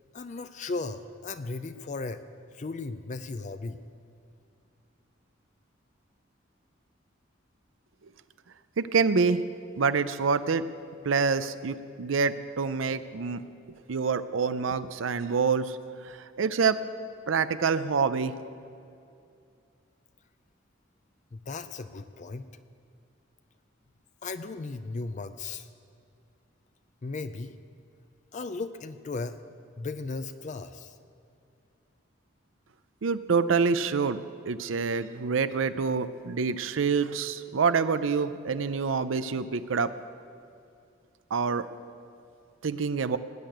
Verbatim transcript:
I'm not sure I'm ready for a truly messy hobby. It can be, but it's worth it. Plus, you get to make mm, your own mugs and bowls. It's a practical hobby. That's a good point. I do need new mugs. Maybe I'll look into a beginner's class. You totally should. It's a great way to deed streets. What about you? Any new hobbies you picked up or thinking about?